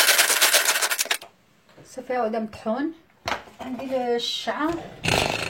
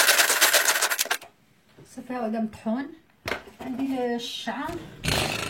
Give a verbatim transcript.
صافي هذا مطحون. عندي الشعر